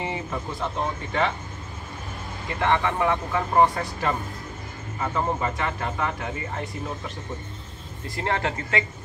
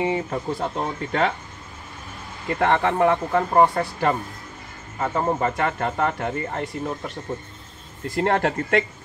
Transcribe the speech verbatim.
ini bagus atau tidak, kita akan melakukan proses dump atau membaca data dari I C node tersebut. Di sini ada titik